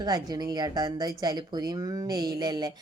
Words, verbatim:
കജ്ജണില്ല കേട്ടോ. എന്താ വെച്ചാൽ പൊരിയും വെയിലല്ലേ,